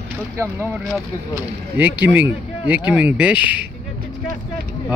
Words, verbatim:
Tutacağım numarını yaz biz var. iki bin beş